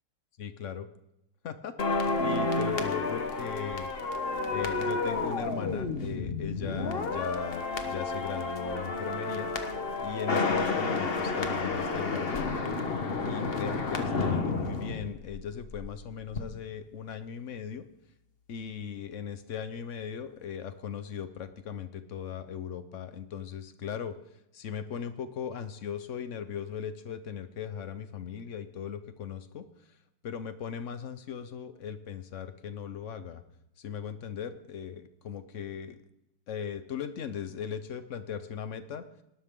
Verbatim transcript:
Sí, claro. Y te lo digo porque eh, yo tengo una hermana, eh, ella ya, ya se graduó de enfermería y en este mismo momento está, está embarazada. Y créeme que le está yendo muy bien. Ella se fue más o menos hace un año y medio y en este año y medio eh, ha conocido prácticamente toda Europa. Entonces, claro, sí me pone un poco ansioso y nervioso el hecho de tener que dejar a mi familia y todo lo que conozco, pero me pone más ansioso el pensar que no lo haga. Si me hago entender, Eh, como que eh, tú lo entiendes, el hecho de plantearse una meta